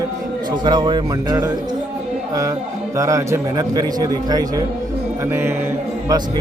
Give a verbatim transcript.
છોકરાઓએ મંડળ દ્વારા જે મહેનત કરી છે દેખાય છે અને બસ